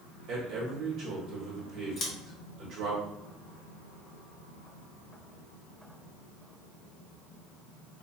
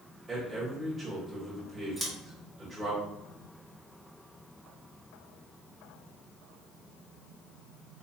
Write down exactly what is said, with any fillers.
At every jolt over the pavement, a drop